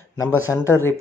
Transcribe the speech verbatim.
நம்ம சென்டர்